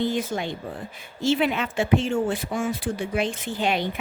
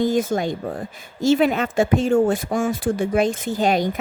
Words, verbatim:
his labor. Even after Peter responds to the grace he had encountered,